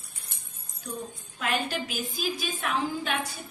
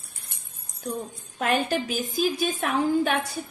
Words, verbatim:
তো পায়েলটা বেশি যে সাউন্ড আছে